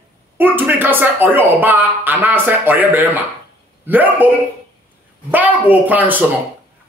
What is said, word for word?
Untumi kase oye oba anase oye bema. Nebom Bible kwan so no